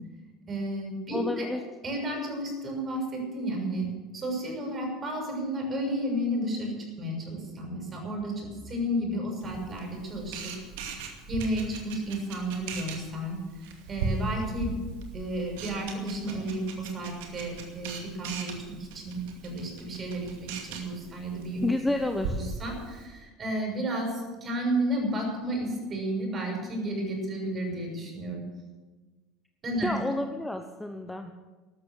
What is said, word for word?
Eee, bir de Olabilir. evden çalıştığını bahsettin ya, hani, sosyal olarak bazı günler öğle yemeğine dışarı çıkmaya çalışsan, mesela orada ça senin gibi o saatlerde çalışıp yemeğe çıkmış insanları görsen, eee, belki, eee, bir arkadaşını arayıp o saatte, eee, bir kahve içmek için ya da, işte, bir şeyler içmek için buluşsan ya da bir yürüyüşte Güzel olur. buluşsan, eee, biraz kendine bakma isteğini belki geri getirebilir diye düşünüyorum. Ne Ya, dersin? olabilir aslında.